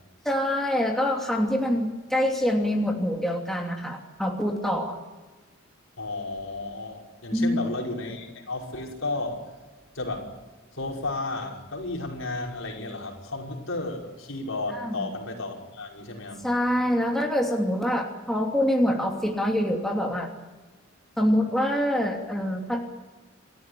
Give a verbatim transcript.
ใช่ แล้วก็คำที่มันใกล้เคียงในหมวดหมู่เดียวกันน่ะค่ะ มาพูดต่อ อ๋อ อย่างอืเช่นแบบเราอยู่ในม ในออฟฟิศก็จะแบบโซฟาเก้าอี้ทำงานอะไรอย่างเงี้ยเหรอครับคอมพิวเตอร์คีย์บอร์ดต่อกันไปต่อกันมาอย่างนี้ใช่ไหมครับใช่ แล้วถ้าเกิดสมมุติว่า พอพูดในหมวดออฟฟิศเนาะ อยู่ ๆ ก็แบบว่า สมมุติว่า เอ่อ พัด